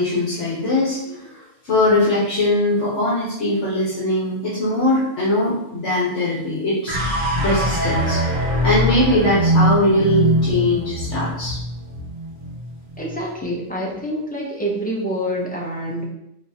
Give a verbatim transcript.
Situations like this, for reflection, for honesty, for listening. It's more, you know, than therapy. It's resistance. And maybe that's how real change starts. Exactly. I think like every word and